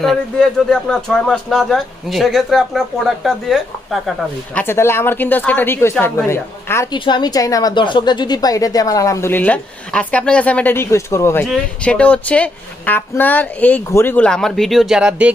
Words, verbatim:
দিয়ে যদি আপনার ছয় মাস না যায় সেক্ষেত্রে আপনার প্রোডাক্টটা দিয়ে টাকাটা রিটার্ন। আচ্ছা তাহলে আমার কিন্তু আজকে একটা রিকোয়েস্ট থাকবে ভাই, আর কিছু আমি চাই না, আমার দর্শকরা যদি পায় এটাতে আমার আলহামদুলিল্লাহ। আজকে আপনার কাছে আমি একটা রিকোয়েস্ট করবো ভাই, সেটা হচ্ছে আপনার এই ঘড়িগুলো আমার ভিডিও যারা দেখ